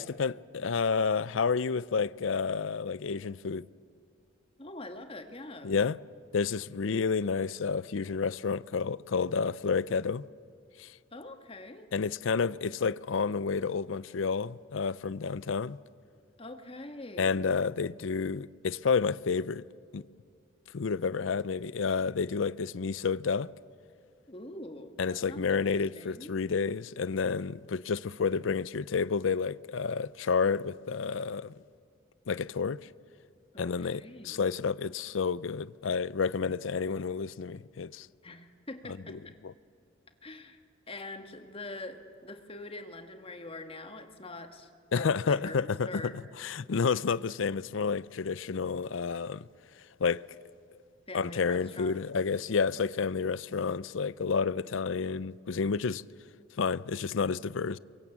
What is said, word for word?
Depend. Uh, how are you with like uh like Asian food? Oh, I love it. Yeah. Yeah, there's this really nice uh, fusion restaurant called called uh, Fleur Cadeau, Oh, okay. and it's kind of it's like on the way to Old Montreal uh, from downtown, Okay. and uh, they do. It's probably my favorite food I've ever had. Maybe uh, they do like this miso duck, Ooh, and that it's like sounds marinated for interesting. three days, and then but just before they bring it to your table, they like uh, char it with uh, like a torch, and then they Okay. slice it up. It's so good. I recommend it to anyone who will listen to me. It's unbelievable. And the the food in London where you are now, it's not like yours or No, it's not the same. It's more like traditional, um, like family Ontarian food, I restaurants. guess. Yeah, it's like family restaurants, like a lot of Italian cuisine, which is fine. It's just not as diverse.